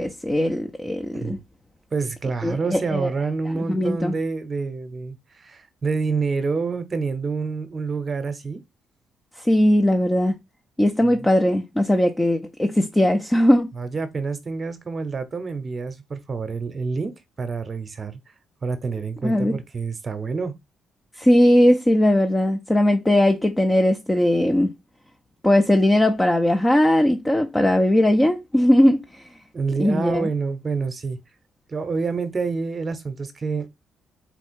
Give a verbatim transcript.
es el el Pues el, claro, se eh, ahorran un montón alojamiento. de, de, de- de dinero teniendo un, un lugar así. Sí, la verdad. Y está muy padre. No sabía que existía eso. Oye, apenas tengas como el dato, me envías por favor el, el link para revisar, para tener en A cuenta ver. porque está bueno. Sí, sí, la verdad. Solamente hay que tener este de, pues el dinero para viajar y todo, para vivir allá. El li- Y Ah, ya. bueno, bueno, sí. Lo- Obviamente ahí el asunto es que